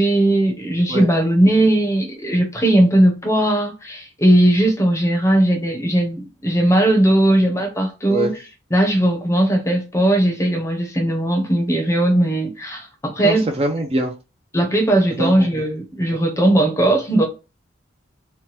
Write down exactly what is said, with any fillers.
suis, je suis Ouais. ballonnée, je pris un peu de poids et juste en général, j'ai des, j'ai, j'ai mal au dos, j'ai mal partout. Ouais. Là, je recommence à faire le sport, j'essaye de manger sainement pour une période, mais Non, c'est après, vraiment bien. la plupart C'est du temps, vraiment bien. je, je retombe encore. Donc,